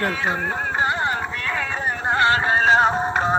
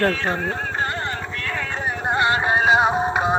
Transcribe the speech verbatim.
இருக்காங்க.